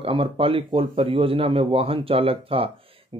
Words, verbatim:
अमरपाली कोल परियोजना में वाहन चालक था।